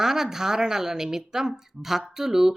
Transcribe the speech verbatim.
స్నాన ధారణల నిమిత్తం భక్తులు